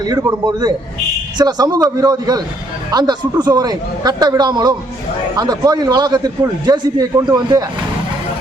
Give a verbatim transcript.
ஈடுபடும் பொழுது சில சமூக விரோதிகள் அந்த சுற்றுச்சுவரை கட்ட விடாமலும் அந்த கோயில் வளாகத்திற்குள் ஜேசிபியை கொண்டு வந்து